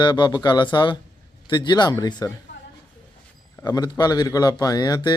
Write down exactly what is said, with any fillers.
ਬਾਬਾ ਕਾਲਾ ਸਾਹਿਬ ਤੇ ਜ਼ਿਲ੍ਹਾ ਅੰਮ੍ਰਿਤਸਰ। ਅੰਮ੍ਰਿਤਪਾਲ ਵੀਰ ਕੋਲ ਆਪਾਂ ਆਏ ਆ ਤੇ